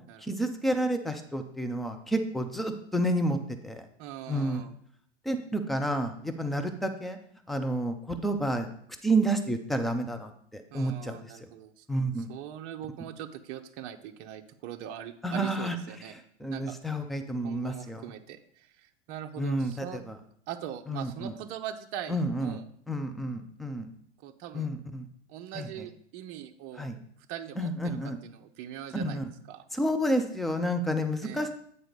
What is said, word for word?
なるほど。傷つけられた人っていうのは結構ずっと根に持ってて、ううん。ん。てるから、やっぱなるだけ、あの、言葉、口に出して言ったらダメだなって思っちゃうんですよ。なるほど。うんうん。それ僕もちょっと気をつけないといけないところではありありそうですよね。うん、なんか、した方がいいと思い今後もますよ。含めて。なるほど。うん、例えそばあと、うんうまあ、そのん。言葉自体うんうん。も、うんうんうん。こう多うんう分、ん。同はいはい。じ意味をはい。ふたりでうん持ってるかっていううんうん。のも微妙じゃないでうんうん。すか。そうですよ、なんかね、難しね。